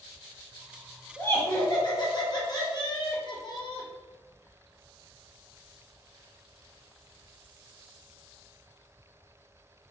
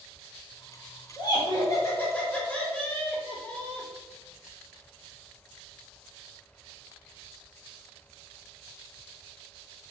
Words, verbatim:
(no speech)